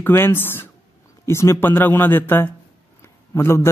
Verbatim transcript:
sequence इसमें पंद्रह गुना देता है, मतलब